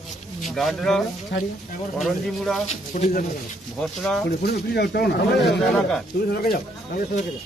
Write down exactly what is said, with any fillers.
গাডরা করঞ্জিমুড়া ভসরা এলাকা